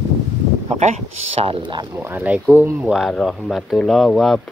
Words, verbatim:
Oke, assalamualaikum warahmatullahi wabarakatuh.